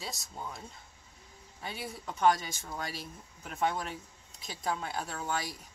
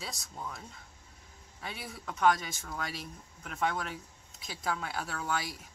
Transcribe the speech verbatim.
this one. I do apologize for the lighting, but if I would have kicked on my other light,